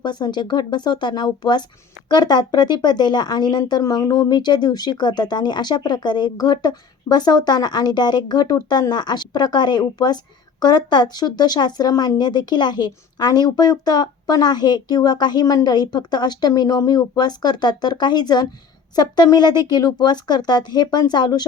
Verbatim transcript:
उपवास म्हणजे घट बसवताना उपवास करतात प्रतिपदेला आणि नंतर मग नवमीच्या दिवशी करतात. आणि अशा प्रकारे घट बसवताना आणि डायरेक्ट घट उठताना अशा प्रकारे उपवास करतात. शुद्ध शास्त्र मान्य देखील आहे आणि उपयुक्त पण आहे. किंवा काही मंडळी फक्त अष्टमी नवमी उपवास करतात, तर काही जण सप्तमीला देखील उपवास करतात. हे पण चालू शकतात.